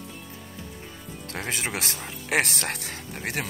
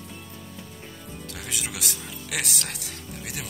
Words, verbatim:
To je već druga stvar. E sad, da vidimo